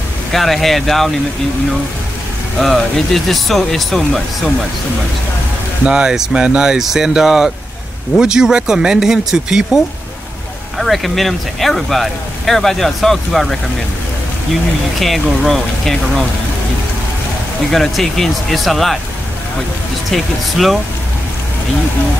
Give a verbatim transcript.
gotta have down in, in you know. Uh, it, it's just so it's so much, so much, so much. Nice, man, nice. And uh, would you recommend him to people? I recommend him to everybody. Everybody that I talk to, I recommend him. You you you can't go wrong. You can't go wrong. You, you, you're gonna take in. It's a lot, but just take it slow, and you. you